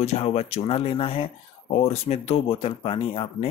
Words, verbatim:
बुझा हुआ चूना लेना है और उसमें दो बोतल पानी आपने